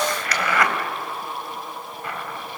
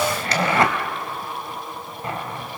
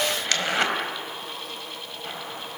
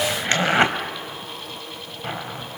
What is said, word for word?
(no speech)